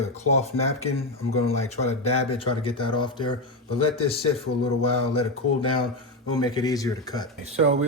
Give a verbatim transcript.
A cloth napkin, I'm gonna like try to dab it, try to get that off there, but let this sit for a little while, let it cool down. It'll make it easier to cut. So we